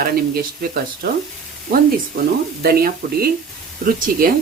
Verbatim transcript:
ನಿಮಗೆ ಎಷ್ಟು ಬೇಕೋ ಅಷ್ಟು, ಒಂದು ಟೀ ಸ್ಪೂನು ಧನಿಯಾ ಪುಡಿ, ರುಚಿಗೆ